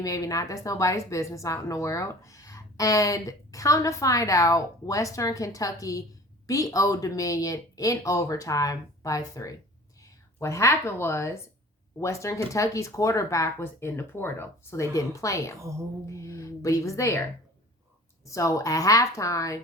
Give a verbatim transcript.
maybe not. That's nobody's business out in the world. And come to find out, Western Kentucky beat Old Dominion in overtime by three. What happened was Western Kentucky's quarterback was in the portal, so they didn't play him. Oh. But he was there. So at halftime,